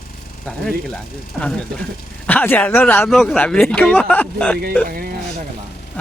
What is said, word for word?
അതെ അതോട് അത് നോക്കണം അഭിനയിക്കുമ്പോ